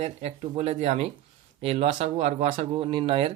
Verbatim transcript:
একটু বলে দিই আমি এই লসাগু আর গসাগু নির্ণয়ের